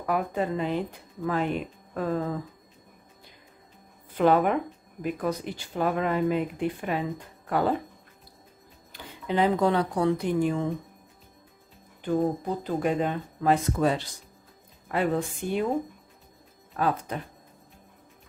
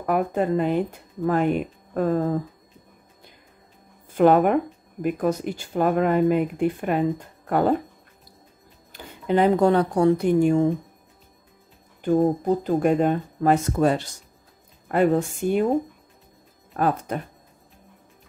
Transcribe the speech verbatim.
alternate my uh, flower, because each flower I make different color, and I'm gonna continue to put together my squares. I will see you after.